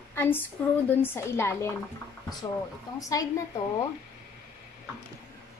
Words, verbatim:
unscrew dun sa ilalim. So, itong side na to,